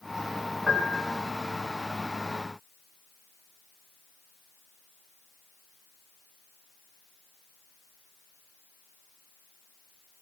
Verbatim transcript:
(no speech)